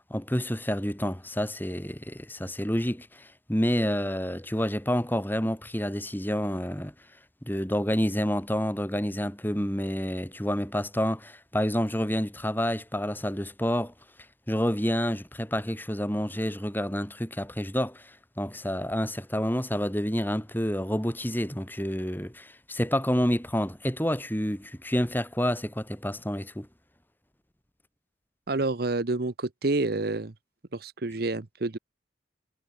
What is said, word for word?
on peut se faire du temps. Ça, c'est, ça, c'est logique. Mais euh, tu vois, j'ai pas encore vraiment pris la décision euh, de, d'organiser mon temps, d'organiser un peu mes, tu vois, mes passe-temps. Par exemple, je reviens du travail, je pars à la salle de sport, je reviens, je prépare quelque chose à manger, je regarde un truc et après je dors. Donc ça, à un certain moment, ça va devenir un peu robotisé. Donc je, je sais pas comment m'y prendre. Et toi, tu, tu, tu aimes faire quoi? C'est quoi tes passe-temps et tout? Alors, euh, de mon côté, euh, lorsque j'ai un peu de